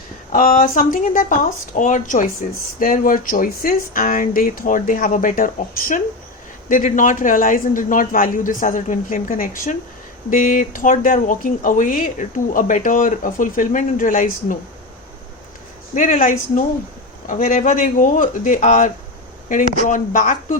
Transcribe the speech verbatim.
Uh, something in their past or choices. There were choices and they thought they have a better option. They did not realize and did not value this as a twin flame connection. They thought they are walking away to a better uh, fulfillment and realized no. They realized no. Wherever they go, they are getting drawn back to